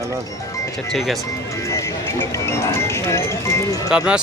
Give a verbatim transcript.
ভালো আছে। আচ্ছা ঠিক আছে। তো আপনার